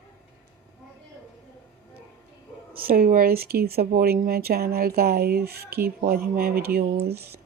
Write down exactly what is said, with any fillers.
So viewers, keep supporting my channel guys, keep watching my videos.